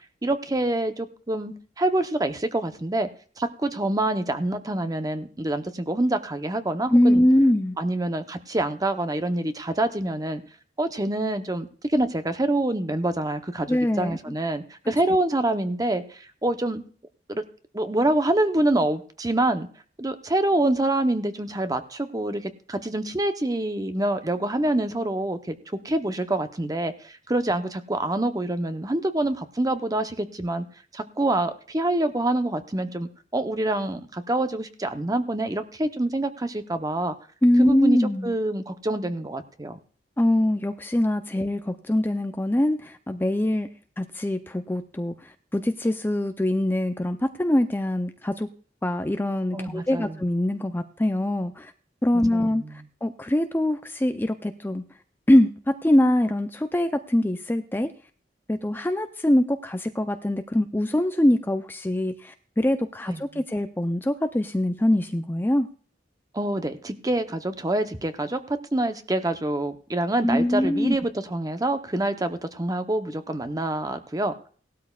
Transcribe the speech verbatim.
이렇게 쪼끔 해 볼 수가 있을 것 같은데 자꾸 저만 이제 안 나타나면은 인제 남자 친구가 혼자 가게 하거나 혹은 음. 아니면은 같이 안 가거나 이런 일이 잦아지면은 어 쟤는 좀 특히나 제가 새로운 멤버잖아요, 그 가족 네. 입장에서는. 그 그쵸. 새로운 사람인데 어 좀 이렇 뭐 뭐라고 하는 분은 없지만 그래도 새로 온 사람인데 좀 잘 맞추고 이렇게 같이 좀 친해지며 려고 하면은 서로 이렇게 좋게 보실 것 같은데 그러지 않고 자꾸 안 오고 이러면은 한두 번은 바쁜가 보다 하시겠지만 자꾸 아 피하려고 하는 것 같으면 좀 '어 우리랑 가까워지고 싶지 않나 보네.' 이렇게 좀 생각하실까 봐 그 부분이 음. 쪼끔 걱정되는 것 같아요. 어 역시나 제일 걱정되는 거는 아 매일 같이 보고 또 부딪칠 수도 있는 그런 파트너에 대한 가족과 이런 어 경계가 맞아요. 좀 있는 것 같아요. 맞아요. 그러면 어 그래도 혹시 이렇게 좀 파티나 이런 초대 같은 게 있을 때 그래도 하나쯤은 꼭 가실 것 같은데 그럼 우선순위가 혹시 그래도 네. 가족이 제일 먼저가 되시는 편이신 거예요? 어 네. 직계 가족, 저의 직계 가족, 파트너의 직계 가족이랑은 날짜를 음. 미리부터 정해서 그 날짜부터 정하고 무조건 만나고요.